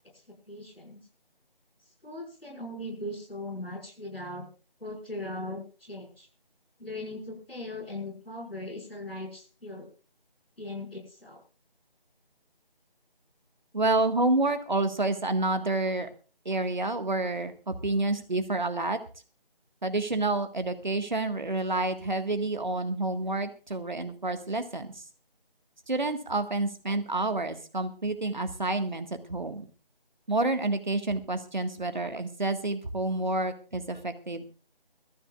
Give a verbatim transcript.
expectations. Schools can only do so much without cultural change. Learning to fail and recover is a life skill in itself. Well, homework also is another area where opinions differ a lot. Traditional education re- relied heavily on homework to reinforce lessons. Students often spent hours completing assignments at home. Modern education questions whether excessive homework is effective.